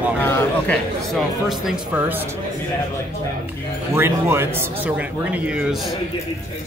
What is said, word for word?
Uh, okay, so first things first, we're in woods, so we're gonna, we're gonna use